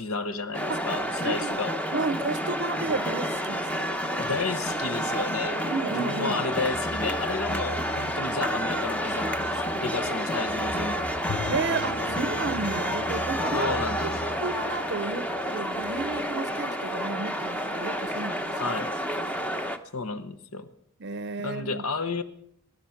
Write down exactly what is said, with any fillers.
あるじゃないですか。しないですか。うん、トイストーリーは大好きですよね。僕もあれ大好きで、あれがもう本当にザ・アメリカンです。リカスのサイズのえー、あ、そうなんだ。そうなんです。はい。そうなんですよ。えー、なんで、ああいう